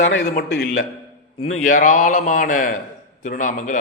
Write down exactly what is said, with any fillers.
ஆனால் இது மட்டும் இல்லை, இன்னும் ஏராளமான திருநாமங்கள்